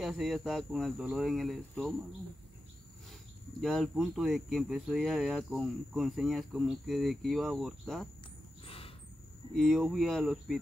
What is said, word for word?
Ya se ya estaba con el dolor en el estómago, ya al punto de que empezó ella ya con, con señas como que de que iba a abortar, y yo fui al hospital.